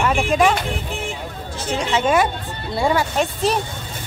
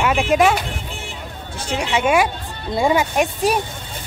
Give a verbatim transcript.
قاعده كده تشتري حاجات من غير ما تحسي